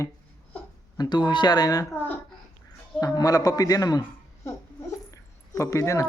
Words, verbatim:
आणि तू हुशार आहे ना. मला पप्पी दे ना मग, पप्पी दे ना.